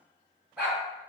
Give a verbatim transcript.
(no speech)